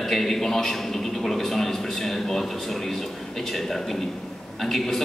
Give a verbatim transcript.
che riconosce appunto tutto quello che sono le espressioni del volto, il sorriso, eccetera. Quindi anche in questo